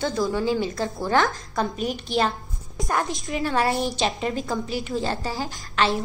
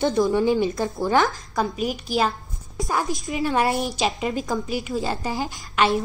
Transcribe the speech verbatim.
तो दोनों ने मिलकर कोरा कंप्लीट किया। साथ स्टूडेंट हमारा ये चैप्टर भी कंप्लीट हो जाता है। आई